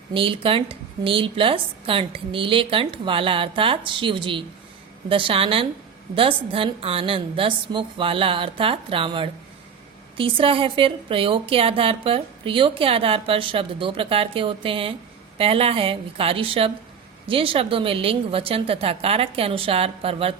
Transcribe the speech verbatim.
नीलकंठ, नील plus कंठ, नीले कंठ वाला अर्थात शिवजी। दशानन, दस धन आनंद, दस मुख वाला अर्थात रावण। तीसरा है फिर प्रयोग के आधार पर। प्रयोग के आधार पर शब्द दो प्रकार के होते हैं। पहला है विकारी शब्द, जिन शब्दों में लिंग, वचन तथा कारक के अनुसार परिवर्तन